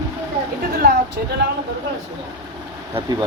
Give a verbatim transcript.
এটা তো লাগাচ্ছ, এটা লাগানো দরকার আছে। হ্যাপি